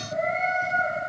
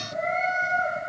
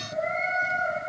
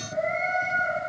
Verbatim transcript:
(no speech)